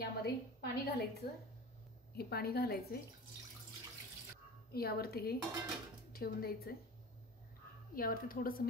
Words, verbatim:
यामध्ये पाणी घालायचं, हे पाणी घालायचंय, यावरती हे ठेवून द्यायचंय, यावरती थोडंसं